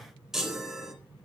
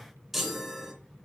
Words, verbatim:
(no speech)